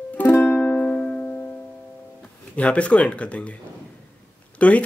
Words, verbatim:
यहाँ पे इसको एंड कर देंगे। तो ही